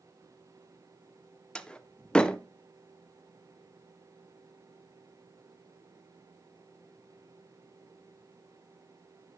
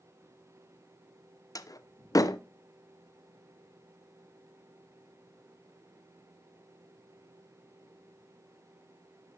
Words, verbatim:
(no speech)